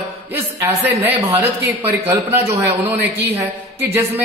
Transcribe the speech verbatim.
इस ऐसे नए भारत की परिकल्पना जो है उन्होंने की है कि जिसमें